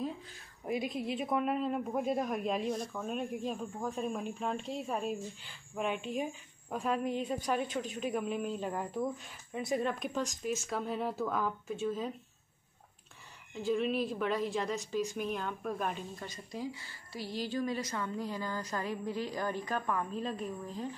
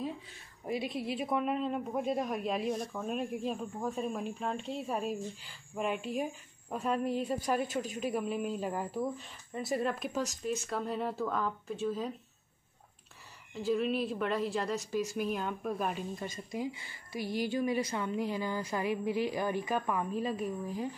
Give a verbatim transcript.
हैं। और ये देखिए ये जो कॉर्नर है ना बहुत ज़्यादा हरियाली वाला कॉर्नर है, क्योंकि यहाँ पर बहुत सारे मनी प्लांट के ही सारे वैरायटी है और साथ में ये सब सारे छोटे छोटे गमले में ही लगा है। तो फ्रेंड्स अगर आपके पास स्पेस कम है ना तो आप जो है ज़रूरी नहीं है कि बड़ा ही ज़्यादा स्पेस में ही आप गार्डनिंग कर सकते हैं। तो ये जो मेरे सामने है ना सारे मेरे अरिका पाम ही लगे हुए हैं